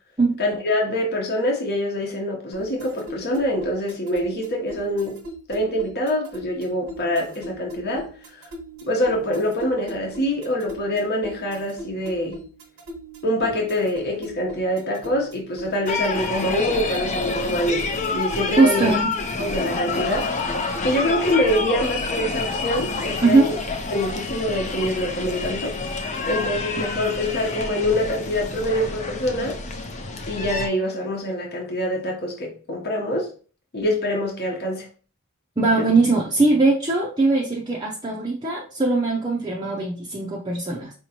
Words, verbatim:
cantidad de personas y ellos dicen, no, pues son cinco por persona, entonces si me dijiste que son treinta invitados, pues yo llevo para esa cantidad. Pues bueno, lo pueden manejar así o lo podrían manejar así de un paquete de X cantidad de tacos y pues tal vez algo como uno y tal vez algo como ahí y siempre con la cantidad. Que yo creo que me iría más por esa opción, está muchísimo de quienes lo comen tanto. Entonces mejor pensar como en una cantidad promedio por persona y ya de ahí basarnos en la cantidad de tacos que compramos y esperemos que alcance. Va, buenísimo. Sí, de hecho, te iba a decir que hasta ahorita solo me han confirmado veinticinco personas.